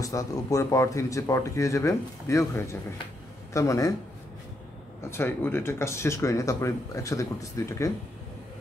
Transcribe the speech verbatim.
অর্থাৎ উপরে পাওয়ার থেকে নিচে পাওয়ারটা কী হয়ে যাবে, বিয়োগ হয়ে যাবে। তার মানে আচ্ছা ওইটা কাজ শেষ করে নিই, তারপরে একসাথে করতেছি দুইটাকে।